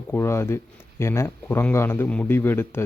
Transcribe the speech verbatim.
கூடாது என குரங்கானது முடிவெடுத்தது.